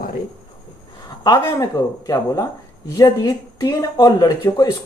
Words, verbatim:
सारे। आगे हमें क्या बोला, यदि तीन और लड़कियों को